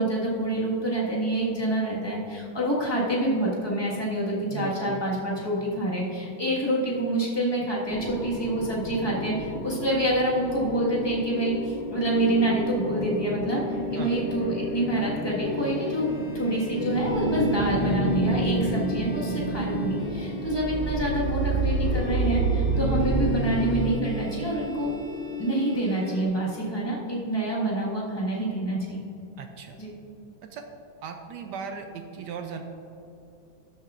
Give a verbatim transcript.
बहुत ज़्यादा बूढ़े लोग तो रहते नहीं है, एक जना रहता है और वो खाते भी बहुत कम है, ऐसा नहीं होता कि चार चार पाँच पाँच रोटी खा रहे हैं। एक रोटी वो मुश्किल में खाते हैं, छोटी-सी वो सब्ज़ी खाते हैं, उसमें भी अगर हम उनको बोल देते हैं कि भई मतलब मेरी नानी तो बोल देती है मतलब कि हाँ, भई तू इतनी मेहनत कर रही है, कोई नहीं तू थोड़ी-सी जो है वो बस दाल बना दिया, एक सब्ज़ी है तो उससे खा लूँगी। तो जब इतना ज़्यादा वो नखरे नहीं कर रहे हैं, तो हमें भी बनाने में नहीं करना चाहिए और उनको नहीं देना चाहिए बासी खाना, एक नया बना हुआ खाना ही देना चाहिए। अच्छा। जी। अच्छा, आखिरी बार एक चीज़ और जान